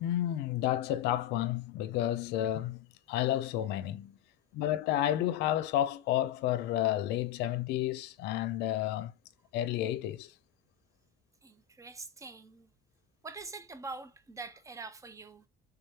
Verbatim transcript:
Hmm, that's a tough one because uh, I love so many. But I do have a soft spot for uh, late seventies and uh, early eighties. Interesting. What is it about that era for you?